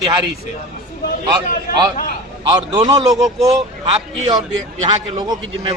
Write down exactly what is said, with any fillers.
तिहारी से और और और दोनों लोगों को आपकी और यहाँ के लोगों की जिम्मेदारी